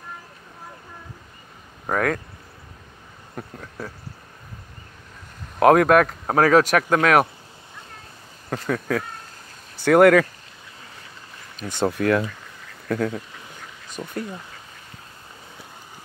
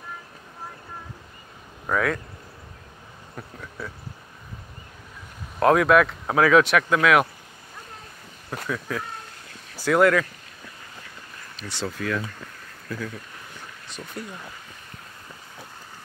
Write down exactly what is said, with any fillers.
Right? I'll be back. I'm gonna go check the mail. Okay. See you later. And Sophia. Sophia.